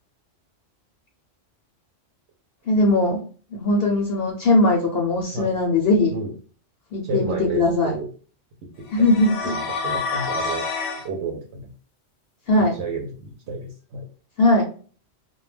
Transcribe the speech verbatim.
え、でも、本当にその、チェンマイとかもおすすはい。めなんで、ぜひ、うん。行っチェンマイてみてください。列島行ってきたい。ぜひまたなんか、あの、お盆とかね、打はい。ち上げるときに行きたいです。はい。はい。